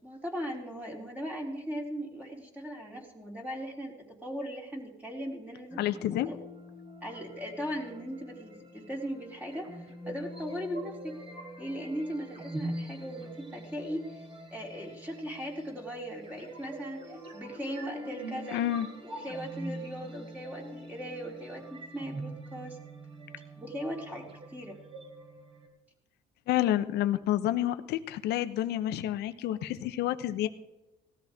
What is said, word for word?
ما هو طبعا، ما هو ما هو ده بقى ان احنا لازم الواحد يشتغل على نفسه. ما هو ده بقى اللي احنا التطور اللي احنا بنتكلم ان انا لازم على الالتزام. على- طبعا ان انت ما تلز- تلتزمي بالحاجه، فده بتطوري من نفسك. ليه؟ لان انت ما تلتزمي على الحاجه وروتين، فتلاقي آه، شكل حياتك اتغير. بقيت مثلا بتلاقي وقت الكذا، امم. وتلاقي وقت للرياضه، وتلاقي وقت للقرايه، وتلاقي وقت إنك تسمعي برودكاست، بتلاقي وقت لحاجات كتيره. فعلا لما تنظمي وقتك هتلاقي الدنيا ماشية معاكي وهتحسي في وقت زيادة.